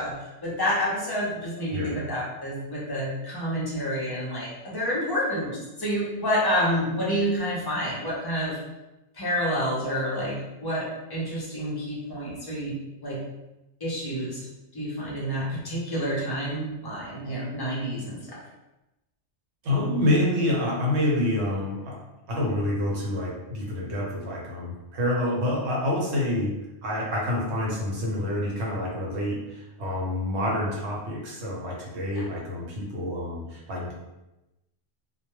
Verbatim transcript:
But that episode just made me think of that with this with the commentary and, like, they're important. So you what, um, what do you kind of find? What kind of parallels or, like, what interesting key points or you like, issues do you find in that particular timeline, you know, nineties and stuff? Um, mainly, I I mainly, um, I I don't really go too, like, deep into depth with, like, um, parallel, but I I would say I I kind of find some similarities, kinda, like, relate, um, modern topics of, like, today, like, um, people, um, like